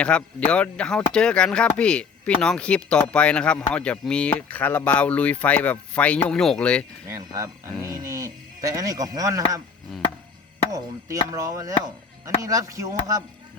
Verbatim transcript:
นะครับเดี๋ยวเราเจอกันครับพี่พี่น้องคลิปต่อไปนะครับเราจะมีคาราบาวลุยไฟแบบไฟโยกๆเลยแน่นครับอันนี้นี่แต่อันนี้ก็ฮ้อนนะครับโอ้ผมเตรียมรอไว้แล้วอันนี้รัดคิวครับ